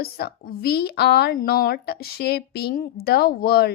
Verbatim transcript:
we are not shaping the world.